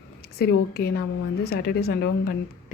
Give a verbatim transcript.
சரி ஓகே, நாம் வந்து சாட்டர்டே சண்டேவும் கண்டிப்பாக